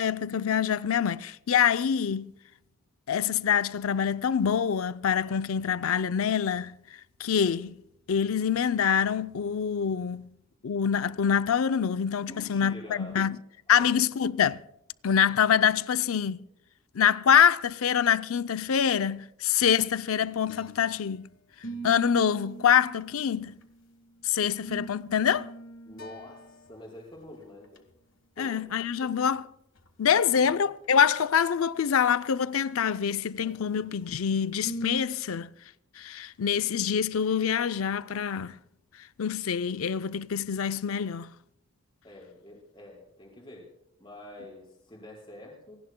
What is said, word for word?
época que eu viajar com minha mãe. E aí, essa cidade que eu trabalho é tão boa para com quem trabalha nela que eles emendaram o, o, Na- o Natal e o Ano Novo. Então, tipo assim, o Natal vai dar. Amigo, escuta. O Natal vai dar, tipo assim, na quarta-feira ou na quinta-feira, sexta-feira é ponto facultativo. Ano Novo, quarta ou quinta, sexta-feira é ponto, entendeu? Nossa, mas aí foi bom demais. É, aí eu já vou. Dezembro, eu acho que eu quase não vou pisar lá, porque eu vou tentar ver se tem como eu pedir dispensa nesses dias que eu vou viajar para. Não sei, eu vou ter que pesquisar isso melhor. É, é, é, tem que ver. Mas se der certo,